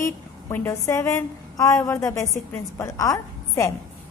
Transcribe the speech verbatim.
eight, Windows seven. However, the basic principle are same.